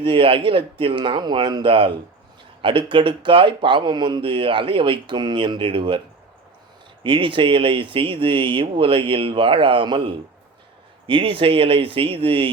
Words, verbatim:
இது அகிலத்தில் நாம் வாழ்ந்தால் அடுக்கடுக்காய் பாவம் வந்து அலைய வைக்கும் என்றிடுவர். இழி செயலை செய்து இவ்வுலகில் வாழாமல் இழி செயலை செய்து